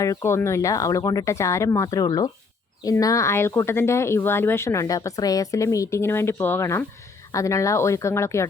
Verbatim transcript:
അഴുക്കോ ഒന്നുമില്ല, അവൾ കൊണ്ടിട്ട ചാരം മാത്രമേ ഉള്ളൂ. ഇന്ന് അയൽക്കൂട്ടത്തിൻ്റെ ഇവാലുവേഷൻ ഉണ്ട്, അപ്പോൾ ശ്രേയസിൽ മീറ്റിങ്ങിന് വേണ്ടി പോകണം. അതിനുള്ള ഒരുക്കങ്ങളൊക്കെ